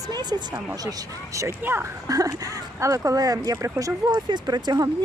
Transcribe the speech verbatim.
з місяця, може щодня. Але коли я приходжу в офіс протягом дня,